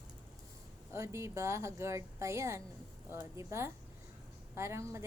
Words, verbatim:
O, diba? Haggard pa yan. O, diba? Parang